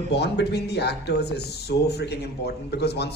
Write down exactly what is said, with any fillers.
The bond between the actors is so freaking important because once